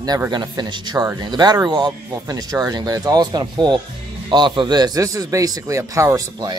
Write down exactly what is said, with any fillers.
never going to finish charging. The battery will, will finish charging, but it's always going to pull off of this. This is basically a power supply.